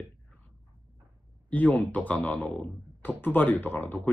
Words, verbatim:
イオンとかのあのトップバリューとかのどこ